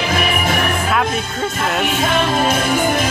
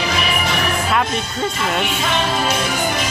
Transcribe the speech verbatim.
Happy Christmas.